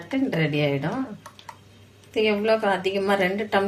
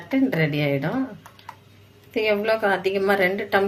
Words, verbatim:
Mutton ready ஆகிடும். இது எவ்வளோ அதிகமாக ரெண்டு டம்